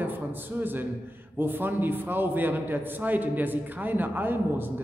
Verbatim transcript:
der Französin, wovon die Frau während der Zeit, in der sie keine Almosen